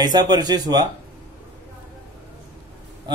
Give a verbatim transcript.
ऐसा परचेस हुआ